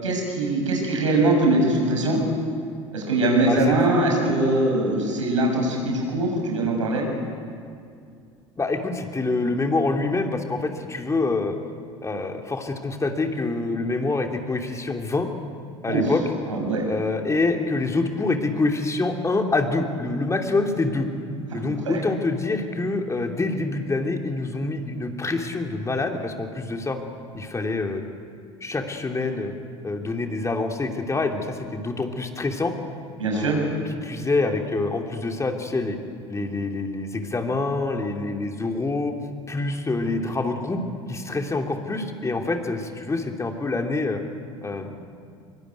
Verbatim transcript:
Qu'est-ce qui qu'est-ce qui réellement te mettait sous pression? Est-ce qu'il y a un Bah, c'est examen? Est-ce que, heu, c'est l'intensité du cours? Tu viens d'en parler. bah, écoute, c'était le le mémoire en lui-même parce qu'en fait, si tu veux, heu heu, force est de constater que le mémoire était coefficient vingt à Ouf! l'époque, Ah ouais, heu et que les autres cours étaient coefficient un à deux. Le le maximum, c'était deux. Et donc ouais, autant te dire que, heu, dès le début de l'année, ils nous ont mis une pression de malade parce qu'en plus de ça, il fallait, heu, chaque semaine, heu donner des avancées et cetera et donc ça, c'était d'autant plus stressant. bien sûr. Heu, qui plus est avec, heu, en plus de ça, tu sais, les les les les les examens, les les les oraux, plus, heu, les travaux de groupe qui stressaient encore plus et en fait, heu, si tu veux, c'était un peu l'année, heu, hem